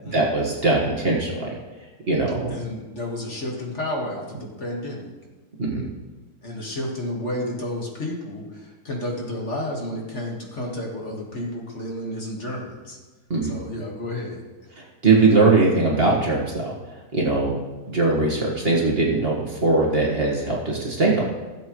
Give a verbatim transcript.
that was done intentionally, you know. And there was a shift in power after the pandemic, Mhm. and a shift in the way that those people conducted their lives when it came to contact with other people, cleanliness, and germs. So, Mhm. yeah, go ahead. Did we learn anything about germs, though? You know, germ research, things we didn't know before that has helped us to stay healthy?